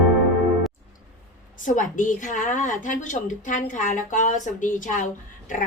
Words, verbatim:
สวัสดีค่ะท่านผู้ชมทุกท่านค่ะแล้วก็สวัสดีชาว